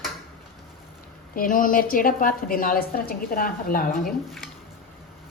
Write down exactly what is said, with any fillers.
ਤੇ ਨੂਣ ਮਿਰਚ ਜਿਹੜਾ ਹੱਥ ਦੇ ਨਾਲ ਇਸ ਤਰ੍ਹਾਂ ਚੰਗੀ ਤਰ੍ਹਾਂ ਰਲਾ ਲਾਂਗੇ।